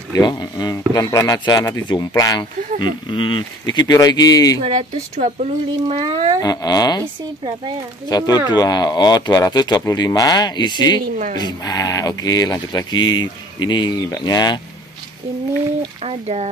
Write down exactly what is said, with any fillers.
Ya, pelan-pelan aja nanti jomplang. Heeh. Iki piro iki? dua ratus dua puluh lima. Heeh. Isi berapa ya? satu dua. Oh, dua ratus dua puluh lima isi lima. Oke, lanjut lagi. Ini mbaknya. Ini ada